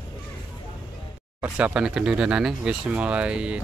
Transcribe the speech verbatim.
Persiapan kedurunannya wis mulai